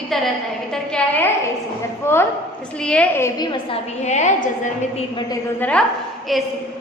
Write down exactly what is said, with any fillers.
वितर रहता है। वितर क्या है? ए सी। therefore इसलिए ए बी मसावी है जज़र में तीन बटे दो तरफ ए सी।